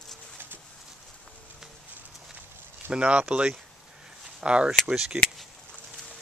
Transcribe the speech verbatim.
Monopoly, Irish whiskey.